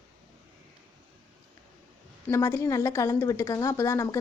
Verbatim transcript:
இந்த மாதிரி நல்லா கலந்து விட்டுக்கோங்க. அப்போ தான் நமக்கு